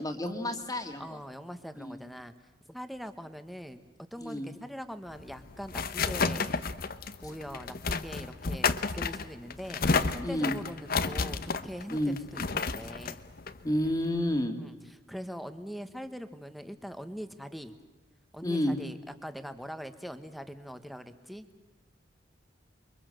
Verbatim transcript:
막 역마살 이런 거. 어, 역마살 그런 음. 거잖아. 살이라고 하면은 어떤 거는 이렇게 음. 살이라고 하면 약간 나쁘게 보여, 나쁘게 이렇게 느껴질 수도 있는데 현대적으로는 또 좋게 해석될 음. 수도 있는데. 음. 음. 그래서 언니의 살들을 보면은 일단 언니 자리, 언니 음. 자리, 아까 내가 뭐라 그랬지? 언니 자리는 어디라 그랬지?